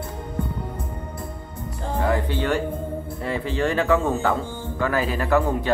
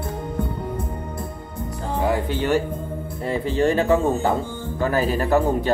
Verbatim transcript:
Rồi phía dưới, đây, phía dưới nó có nguồn tổng, con này thì nó có nguồn chờ.